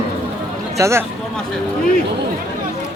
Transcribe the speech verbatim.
চাচা